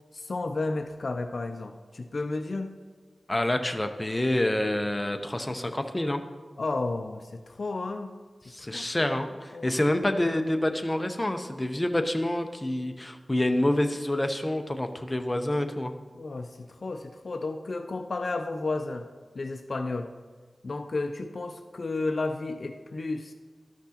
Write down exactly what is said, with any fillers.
cent vingt mètres carrés, par exemple. Tu peux me dire? Ah là, tu vas payer euh, trois cent cinquante mille, hein. Oh, c'est trop, hein? C'est C'est trop, cher, hein. Et c'est trop. même pas des, des bâtiments récents, hein. C'est des vieux bâtiments qui, où il y a une mauvaise isolation, t'entends tous les voisins et tout, hein. Oh, c'est trop, c'est trop. Donc, euh, comparé à vos voisins, les Espagnols, donc euh, tu penses que la vie est plus